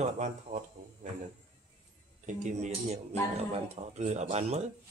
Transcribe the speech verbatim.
ở ban thọt ngày này cái kia miếng nhiều miếng ở ban thọt rửa ở ban mới